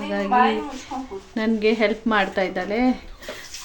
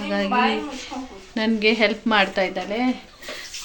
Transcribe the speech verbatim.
ಹಾಗಾಗಿ ನನಗೆ ಹೆಲ್ಪ್ ಮಾಡ್ತಾ ಇದ್ದಾಳೆ.